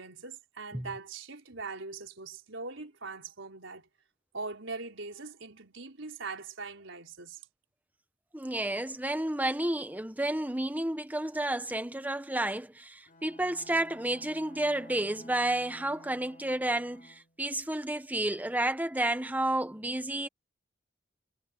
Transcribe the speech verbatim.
experiences, and that shift values us was slowly transformed that ordinary days us into deeply satisfying lives. us. Yes, when money, when meaning becomes the center of life, people start measuring their days by how connected and peaceful they feel rather than how busy